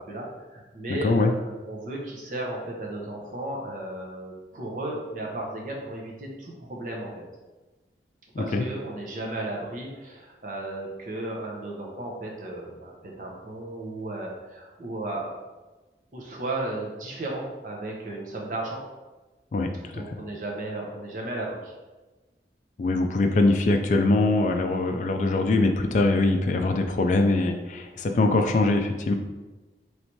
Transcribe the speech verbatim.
là, mais D'accord, ouais. on on veut qu'ils servent en fait à nos enfants, heu, pour eux, mais à parts égales pour éviter tout problème, en fait. Parce OK. qu'on n'est jamais à l'abri, heu, qu'un de nos enfants en fait, heu, bah, pète un plomb ou heu, ou a ou soit, heu, différent avec, heu, une somme d'argent. Oui, tout à Donc fait. on n'est jamais, heu, on n'est jamais à l'abri. Oui, vous pouvez planifier actuellement à l'heure, heu, à l'heure d'aujourd'hui, mais plus tard, oui, il peut y avoir des problèmes et ça peut encore changer effectivement.